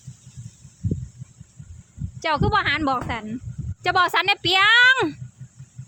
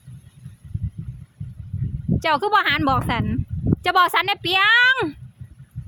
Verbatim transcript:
เจ้าคือบ่หารบอกสันจะบอกสันในเปียง